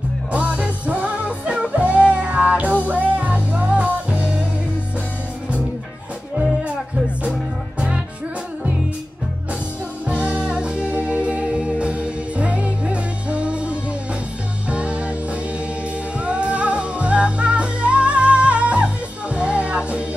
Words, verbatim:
All the songs still there, the way your days to me. Yeah, cause they come naturally. It's the magic. Take it home, yeah. It's the magic. Oh, my love is the magic.